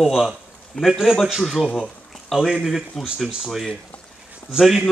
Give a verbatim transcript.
Не треба чужого, але й не відпустим своє. За рідну